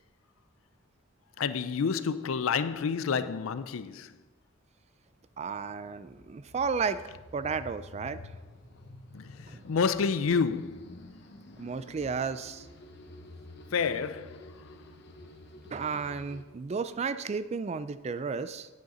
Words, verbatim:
And we used to climb trees like monkeys. And fall like potatoes, right? Mostly you. Mostly us. Fair. And those nights sleeping on the terrace,